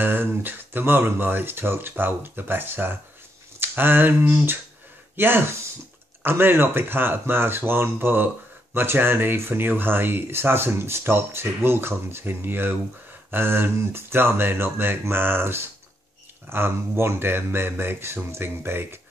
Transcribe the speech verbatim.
and the more and more it's talked about, the better. And yeah, I may not be part of Mars One, but my journey for new heights hasn't stopped. It will continue, and that may not make Mars, um, one day may make something big.